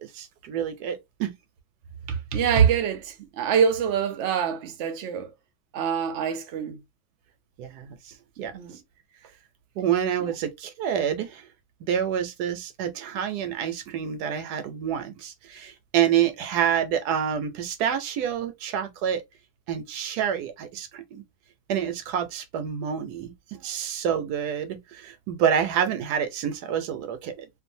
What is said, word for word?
It's really good. Yeah, I get it. I also love uh, pistachio uh, ice cream. Yes, Mm. yes. When I was a kid, there was this Italian ice cream that I had once, and it had um, pistachio, chocolate, and cherry ice cream. And it's called Spumoni. It's so good, but I haven't had it since I was a little kid.